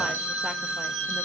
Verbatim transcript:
for sacrifice in the